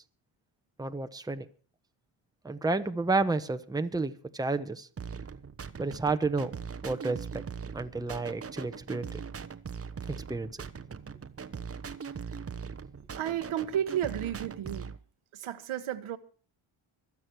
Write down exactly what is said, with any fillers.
not what's trending. I'm trying to prepare myself mentally for challenges, but it's hard to know what to expect until I actually experience it. Experience it. I completely agree with you. Success abroad